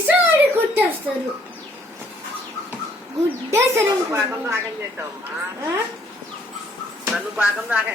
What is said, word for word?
సోడి కొట్టేస్తారు గుడ్డ సరే